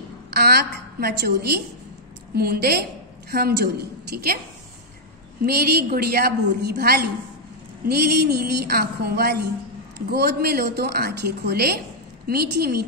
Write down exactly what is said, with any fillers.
आंख मचोली, मूंदे हमजोली। ठीक है। मेरी गुड़िया भोली भाली, नीली नीली आंखों वाली, गोद में लो तो आंखें खोले, मीठी मीठी